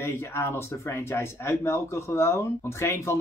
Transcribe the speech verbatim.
beetje aan als de franchise uitmelken gewoon. Want geen van